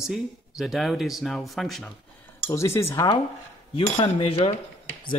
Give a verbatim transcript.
See, the diode is now functional. So this is how you can measure the